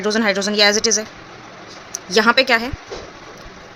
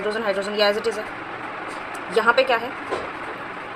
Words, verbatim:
Hydrogen hydrogen ये as it is है। यहाँ पे क्या है,